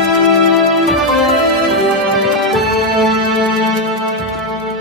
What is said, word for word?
(no speech)